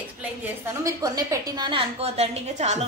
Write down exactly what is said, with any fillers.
Explain చేస్తాను. మీరు కొన్నే పెట్టినా అని అనుకోవద్దండి, ఇంకా చాలా